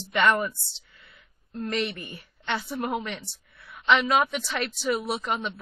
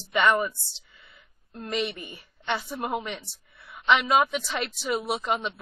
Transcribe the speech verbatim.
balanced, maybe, at the moment. I'm not the type to look on the